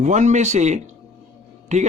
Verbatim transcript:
one में से, ठीक